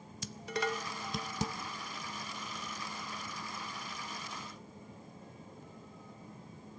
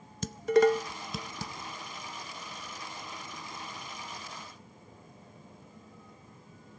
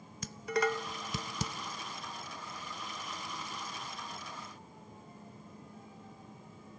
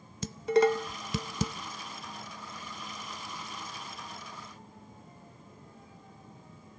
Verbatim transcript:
(no speech)